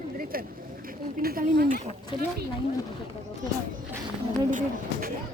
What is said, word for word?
பின்னாடி நின்னுக்கோ சரியா லைன் நின்னுக்கோ ஓகேவா ரெடி ரெடி